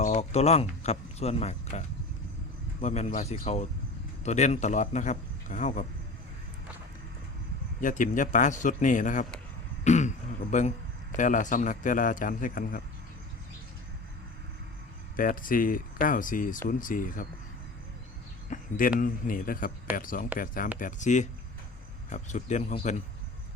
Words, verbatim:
ออกตัวร่องครับส่วนมากก็บ่แม่นว่าสิเขาตัวเด่นตลอดนะครับเฮากับยาถิ่มยาป้าสุดนี่นะครับ กับเบิ้งแต่ละสำนักแต่ละอาจารย์ใช่กันครับแปดสี่เก้าสี่ศูนย์สี่ครับเด่นนี่นะครับแปดสองแปดสามแปดสี่ครับสุดเด่นของเพิ่น